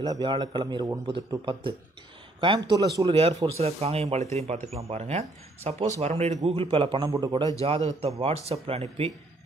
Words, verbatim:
வியாழக்கிழமை இரவு ஒன்பது டு பத்து. கோயம்புத்தூரில் சூழல் ஏர்ஃபோர்ஸில் காங்கேயம்பாளையத்திலையும் பார்த்துக்கலாம் பாருங்கள். சப்போஸ் வர முடியாது கூகுள் பேல பணம் போட்டு கூட ஜாதகத்தை வாட்ஸ்அப்பில் அனுப்பி